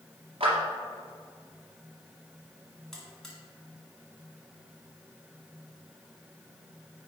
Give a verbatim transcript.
(no speech)